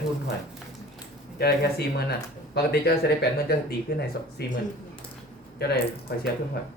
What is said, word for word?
ทุนหน่อยเจ้าได้แค่สี่หมื่นอ่ะปกติเจ้าจะได้แปดหมื่นเจ้าตีขึ้นให้สี่หมื่นเจ้าได้คอยเชียร์เพิ่มหน่อย